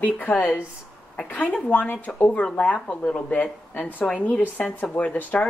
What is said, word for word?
because I kind of want it to overlap a little bit, and so I need a sense of where the stars